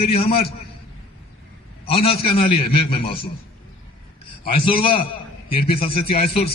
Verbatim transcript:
համար անհասկանալի է, մեղմ եմ ասում։ Այսօրվա, երբ ես ասեցի այսօր